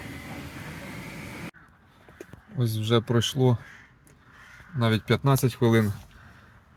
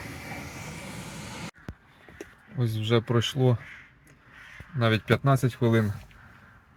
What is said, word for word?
Ось вже пройшло навіть п'ятнадцять хвилин.